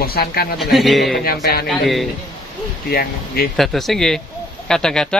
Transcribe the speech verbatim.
bosan kan atau lagi penyampaian ini tiang nggih. Dadose nggih kadang-kadang